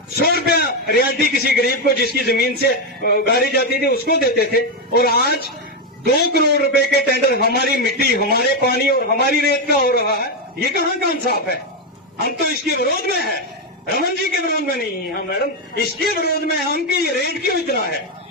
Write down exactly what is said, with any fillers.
सौ रुपया रियायती किसी गरीब को जिसकी जमीन से उगारी जाती थी उसको देते थे, और आज दो करोड़ रुपए के टेंडर हमारी मिट्टी, हमारे पानी और हमारी रेत का हो रहा है। ये कहाँ का इंसाफ है? हम तो इसके विरोध में है, रमन जी के विरोध में नहीं है हम मैडम, इसके विरोध में हम कि ये रेट क्यों इतना है।